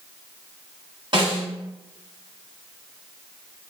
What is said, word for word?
(no speech)